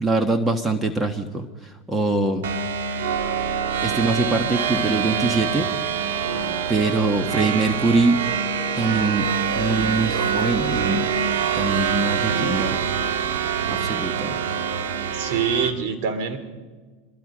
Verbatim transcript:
la verdad, bastante trágico. O este no hace parte del Club de los veintisiete, pero Freddie Mercury también murió muy joven, y también es una leyenda absoluta. Sí, y también